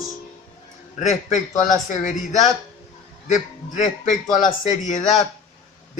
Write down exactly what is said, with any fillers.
respecto a la severidad, de, respecto a la seriedad